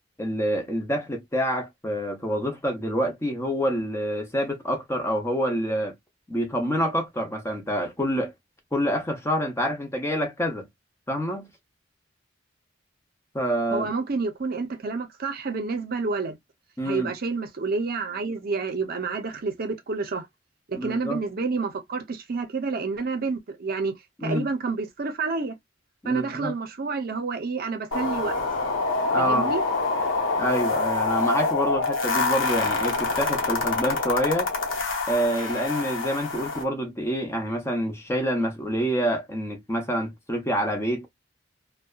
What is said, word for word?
ال- الدخل بتاعك في في وظيفتك دلوقتي هو اللي ثابت اكتر، او هو اللي بيطمنك اكتر. مثلا انت كل كل اخر شهر انت عارف انت جاي لك كذا، فاهمه؟ ف هو ممكن يكون انت كلامك صح بالنسبة لولد هيبقى امم شايل مسؤولية، عايز ي- يبقى معاه دخل ثابت كل شهر. لكن انا بالظبط. بالنسبة لي ما فكرتش فيها كده، لان انا بنت يعني امم تقريبا كان بيصرف عليا. فانا داخلة بالظبط. المشروع اللي هو ايه، انا بسلي وقت. اه، فاهمني؟ ايوه ايوه، انا معاك برضه. الحته دي برضه يعني ايه بتتاخد في الحسبان شويه. آه لان زي ما انت قلتي برضه، انت ايه يعني مثلا مش شايله المسؤوليه انك مثلا تصرفي على بيت.